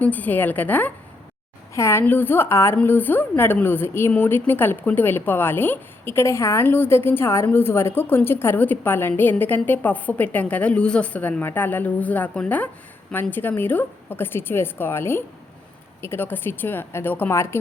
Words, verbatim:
నుంచి చేయాలి కదా. హ్యాండ్ లూజు, ఆర్మ్ లూజు, నడుము లూజు ఈ మూడింటిని కలుపుకుంటూ వెళ్ళిపోవాలి. ఇక్కడ హ్యాండ్ లూజ్ దగ్గర నుంచి ఆర్మ్ లూజ్ వరకు కొంచెం కరువు తిప్పాలండి, ఎందుకంటే పఫ్ పెట్టాం కదా లూజ్ వస్తుంది అనమాట. అలా లూజ్ రాకుండా మంచిగా మీరు ఒక స్టిచ్ వేసుకోవాలి. ఇక్కడ ఒక స్టిచ్ అది ఒక మార్కింగ్